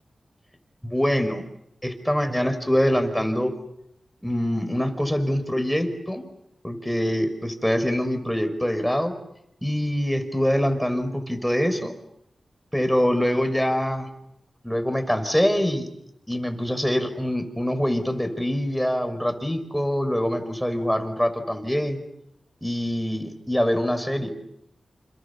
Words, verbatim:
Bueno, esta mañana estuve adelantando mm, unas cosas de un proyecto, porque pues, estoy haciendo mi proyecto de grado y estuve adelantando un poquito de eso, pero luego ya, luego me cansé y, y me puse a hacer un- unos jueguitos de trivia un ratico, luego me puse a dibujar un rato también y, y a ver una serie.